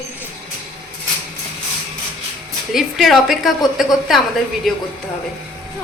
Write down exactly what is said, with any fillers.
লিফটের অপেক্ষা করতে করতে আমাদের ভিডিও করতে হবে।